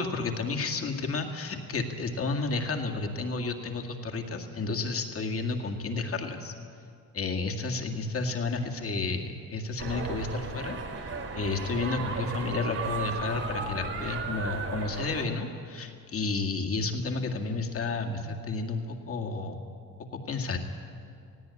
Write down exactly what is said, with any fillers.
porque también es un tema que estamos manejando, porque tengo yo tengo dos perritas, entonces estoy viendo con quién dejarlas. Eh, estas, en esta semana que se, esta semana que voy a estar fuera, eh, estoy viendo con qué familiar la puedo dejar para que la cuiden como, como se debe, ¿no? Y, y es un tema que también me está, me está teniendo un poco, un poco pensar.